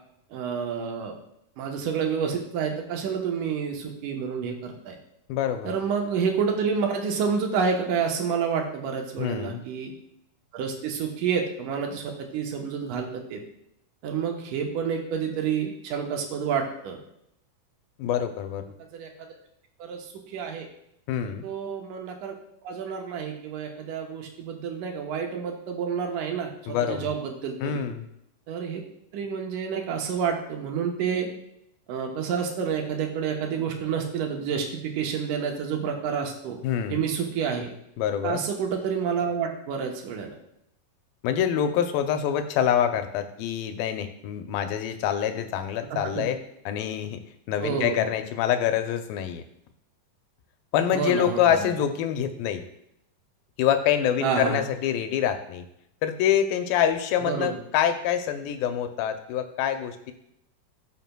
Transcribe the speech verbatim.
अ, माझं सगळं व्यवस्थित आहे, तर कशाला तुम्ही सुखी म्हणून हे करताय? तर बरोबर. मग हे कुठेतरी मनाची समजूत आहे का काय असं मला वाटतं बऱ्याच वेळेला, हं. की खरंच ते सुखी आहेत का मनाची स्वतःची समजूत घालतात आहेत. तर मग हे पण एक कधीतरी शंकास्पद वाटतं. बरोबर, बरोबर. आता जर एखादा व्यक्ती खरंच सुखी आहे, तर हं. तो मग नकार वाजवणार नाही किंवा एखाद्या गोष्टीबद्दल नाही का वाईट मत तर बोलणार नाही ना, स्वतःच्या बरोबर. जॉबबद्दल तरी. हं. तर हे तरी म्हणजे नाही का असं वाटतं म्हणून ते अ, कसं असतं ना, एखाद्याकडे एखादी गोष्ट नसते ना, तर जस्टिफिकेशन देण्याचा जो प्रकार असतो, की हं. मी सुखी आहे. तर बरोबर. असं कुठेतरी मला वाटतं बऱ्याच वेळेला. म्हणजे लोकं स्वतःसोबत छलावा करतात, की नाही, नाही म- माझं जे चाललंय ते चांगलंच चाललंय आणि हो, नवीन काही हो. करण्याची मला गरजच नाहीये. पण मग हो जे ना, हो लोकं ना. असे जोखीम घेत नाहीत किंवा काही नवीन हां, हां. करण्यासाठी रेडी राहत नाही, तर ते त्यांच्या आयुष्यामधनं बरोबर. काय-काय संधी गमावतात किंवा काय गोष्टी